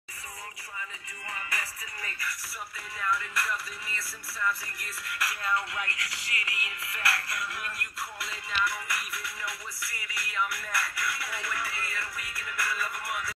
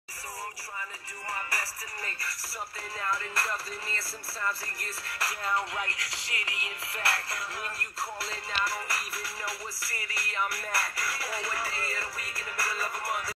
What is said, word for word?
So I'm trying to do my best to make something out of nothing, and sometimes it gets downright shitty. In fact, when you call it, I don't even know what city I'm at, or what day of the week in the middle of a month.